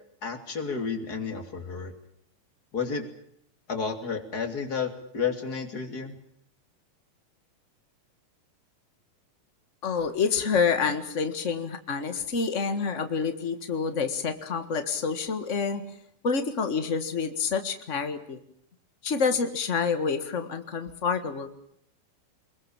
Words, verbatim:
actually read any of her work? Was it about her essay that resonates with you? Oh, it's her unflinching honesty and her ability to dissect complex social and political issues with such clarity. She doesn't shy away from uncomfortable.